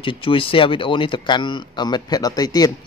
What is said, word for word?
จะช่วยแชร์วิดีโอนี้ต่อกันเม็ดเพชรเราเตยเตียน